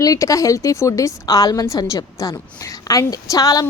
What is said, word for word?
కంప్లీట్గా healthy food is almonds అని చెప్తాను. అండ్ చాలా